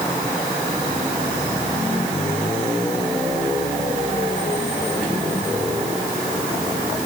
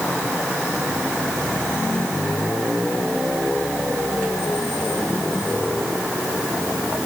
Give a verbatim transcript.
(no speech)